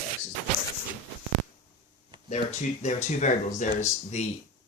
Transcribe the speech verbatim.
x is the variable. There are two. There are two variables. There's the